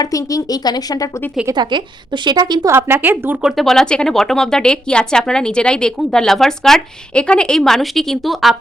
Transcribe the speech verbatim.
Thinking এই কানেকশনটার প্রতি থেকে থাকে, তো সেটা কিন্তু আপনাকে দূর করতে বলা হচ্ছে। এখানে বটম অফ দ্য ডেক কি আছে আপনারা নিজেরাই দেখুন, দ্য লাভার্স কার্ড। এখানে এই মানুষটি কিন্তু